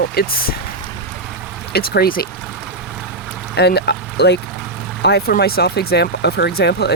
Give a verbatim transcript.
It's it's crazy. And like I, for myself, example, for example,